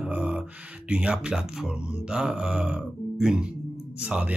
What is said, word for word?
dünya platformunda ün sağlayan